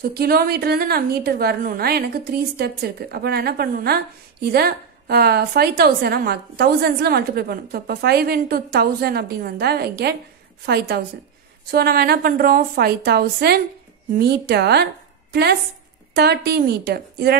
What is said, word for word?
So கிலோமீட்டர்லேருந்து நான் metre வரணும்னா எனக்கு த்ரீ ஸ்டெப்ஸ் இருக்கு. அப்போ நான் என்ன பண்ணணும்னா இதை ஃபைவ் தௌசண்டா தௌசண்ட்ஸ்ல மல்டிப்ளை பண்ணும். ஸோ இப்போ ஃபைவ் இன்டூ தௌசண்ட் அப்படின்னு வந்தா I get five thousand. So நம்ம என்ன பண்றோம், five thousand metre plus thirty metre. இது